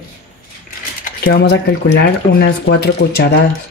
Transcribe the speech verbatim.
Que vamos a calcular unas cuatro cucharadas.